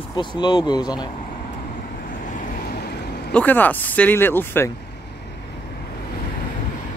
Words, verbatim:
Bus logos on it. Look at that silly little thing.